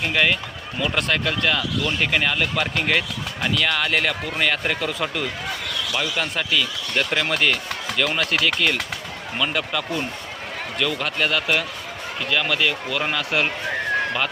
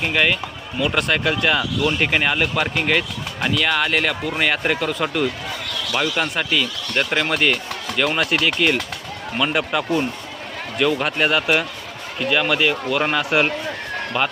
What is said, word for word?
Parking आहे. मोटरसायकलच्या दोन ठिकाणी अलग पार्किंग आहेत आणि या आलेल्या पूर्ण यात्रेकरूसाठी भाविकांसाठी जत्रेमध्ये जेवणाची देखील मंडप टाकून जेव घातल्या जातं की ज्यामध्ये वरण असेल,